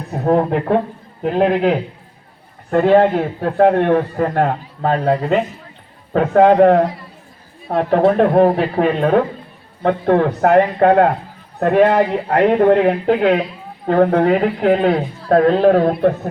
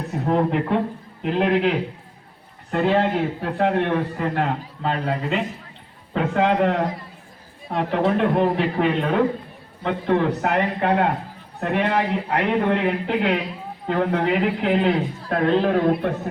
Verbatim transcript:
ಹೋಗಬೇಕು. ಎಲ್ಲರಿಗೆ ಸರಿಯಾಗಿ ಪ್ರಸಾದ ವ್ಯವಸ್ಥೆಯನ್ನ ಮಾಡಲಾಗಿದೆ. ಪ್ರಸಾದ ತಗೊಂಡು ಹೋಗಬೇಕು ಎಲ್ಲರೂ. ಮತ್ತು ಸಾಯಂಕಾಲ ಸರಿಯಾಗಿ ಐದೂವರೆ ಗಂಟೆಗೆ ಈ ಒಂದು ವೇದಿಕೆಯಲ್ಲಿ ತಾವೆಲ್ಲರೂ ಉಪಸ್ಥಿತ